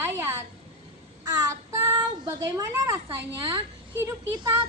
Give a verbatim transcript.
bayar? Atau bagaimana rasanya hidup kita